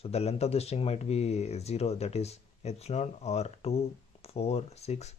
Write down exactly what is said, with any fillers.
So the length of the string might be zero, that is epsilon, or two, four, six,